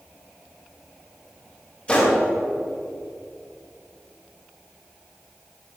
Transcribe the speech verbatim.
(no speech)